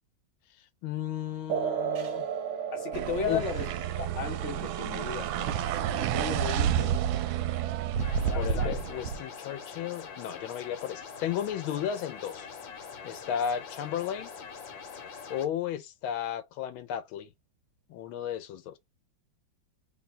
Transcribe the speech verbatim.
Mm, Así que te voy a dar la uf, respuesta antes de que me digas. No me voy a ir por esa. ¿Por el Last Resistance Kill? No, yo no me iría por eso. Tengo mis dudas en dos. Está Chamberlain o está Clement Attlee. Uno de esos dos.